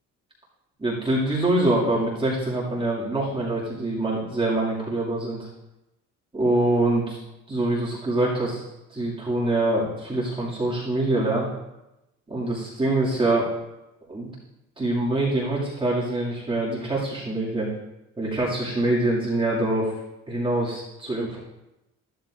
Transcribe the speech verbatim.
Ja, die, die sowieso, aber mit sechzehn hat man ja noch mehr Leute, die man sehr manipulierbar sind. Und so wie du es gesagt hast, die tun ja vieles von Social Media lernen. Und das Ding ist ja, die Medien heutzutage sind ja nicht mehr die klassischen Medien. Weil die klassischen Medien sind ja darauf hinaus zu impfen.